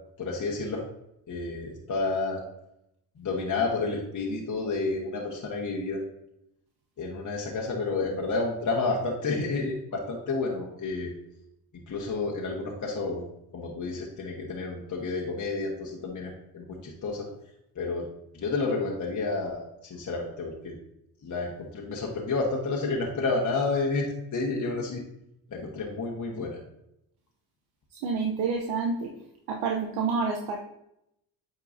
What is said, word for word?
por así decirlo, eh, está dominada por el espíritu de una persona que vivió en, en una de esas casas, pero en verdad es un drama bastante, bastante bueno. Eh, incluso en algunos casos, como tú dices, tiene que tener un toque de comedia, entonces también es, es muy chistosa. Pero yo te lo recomendaría sinceramente porque la encontré, me sorprendió bastante la serie, no esperaba nada de, de ella y aún así la encontré muy, muy buena. Suena interesante. Aparte, como ahora está